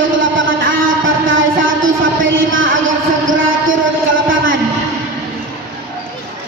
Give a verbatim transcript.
lapangan A partai satu sampai lima agar segera turun ke lapangan.